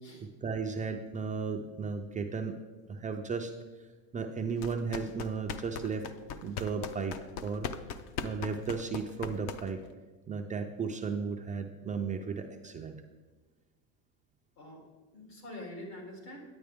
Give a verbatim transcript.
guys had uh, uh, gotten have just uh, anyone has uh, just left the bike or uh, left the seat from the bike, uh, that person would have uh, made with the accident. Uh, sorry, I didn't understand.